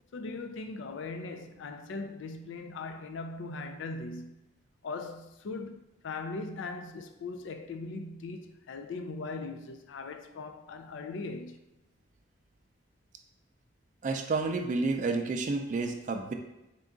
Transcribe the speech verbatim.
So, do you think awareness and self discipline are enough to handle this? Or should families and schools actively teach healthy mobile usage habits from an early age? I strongly believe education plays a bit